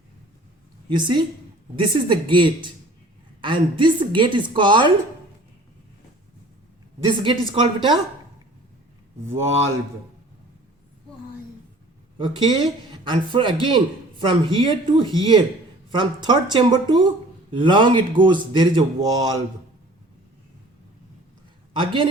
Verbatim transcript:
You see, this is the gate, and this gate is called, this gate is called beta valve. Okay, and for again from here to here, from third chamber to long it goes, there is a valve. Again